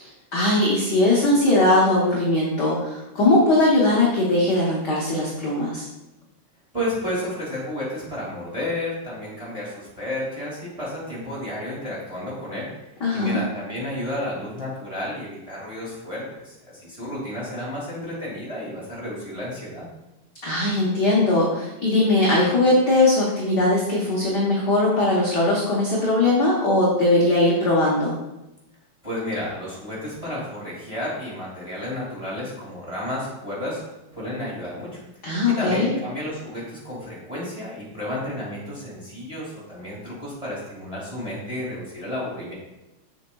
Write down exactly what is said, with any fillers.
Ay, y si es ansiedad o aburrimiento, ¿cómo puedo ayudar a que deje de arrancarse las plumas? Pues puedes ofrecer juguetes para morder, también cambiar sus perchas y pasa tiempo diario interactuando con él. Y Ajá. mira, también ayuda a la luz natural y evitar ruidos fuertes. Así su rutina será más entretenida y vas a reducir la ansiedad. Ay, entiendo. Y dime, ¿hay juguetes o actividades que funcionen mejor para los loros con ese problema o debería ir probando? Pues mira, los juguetes para forrejear y materiales naturales como ramas o cuerdas pueden ayudar mucho. Ah, Y también ok. cambia los juguetes con frecuencia y prueba entrenamientos sencillos o también trucos para estimular su mente y reducir el aburrimiento.